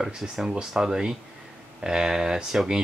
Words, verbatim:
Espero que vocês tenham gostado aí. É, se alguém